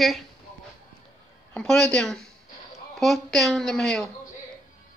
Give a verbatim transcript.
Here. And put it down. Put down the mail.